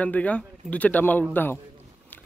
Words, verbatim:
এখান থেকে দু চারটা মাল দাও।